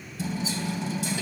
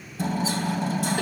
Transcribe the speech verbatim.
(no speech)